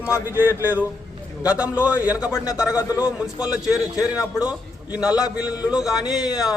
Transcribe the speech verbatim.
మాఫీ చేయట్లేదు. గతంలో వెనకబడిన తరగతులు మున్సిపల్లో చేరి చేరినప్పుడు ఈ నల్లా బిల్లులు కానీ